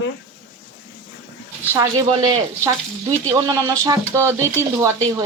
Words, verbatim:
শাকে বলে শাক দুই তিন অন্যান্য শাক তো দুই তিন ধোয়াতেই হয়ে